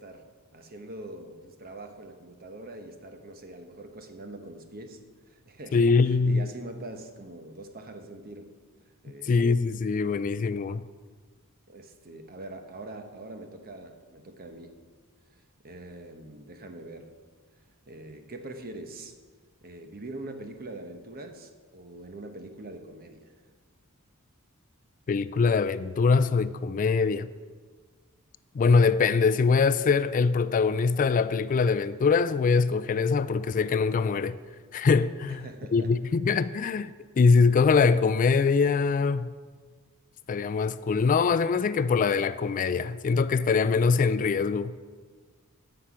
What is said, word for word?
estar haciendo pues, trabajo en la computadora y estar, no sé, a lo mejor cocinando con los pies. Y Sí, así matas como dos pájaros de un tiro. Eh, sí, sí, sí, buenísimo. este, a ver, ahora, ahora me toca, me toca a mí. Eh, déjame ver. Eh, ¿Qué prefieres? Eh, ¿Vivir en una película de aventuras o en una película de comedia? ¿Película de aventuras o de comedia? Bueno, depende. Si voy a ser el protagonista de la película de aventuras, voy a escoger esa porque sé que nunca muere. Y, y si escojo la de comedia, estaría más cool. No, se me hace que por la de la comedia. Siento que estaría menos en riesgo.